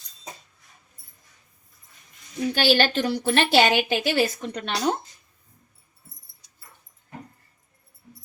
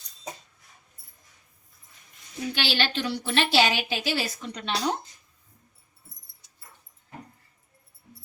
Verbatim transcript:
ఇంకా ఇలా తురుముకున్న క్యారెట్ అయితే వేసుకుంటున్నాను.